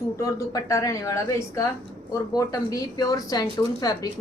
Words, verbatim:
suit और दुपट्टा रहने वाला भी इसका, और बॉटम भी प्योर सैंटून फैब्रिक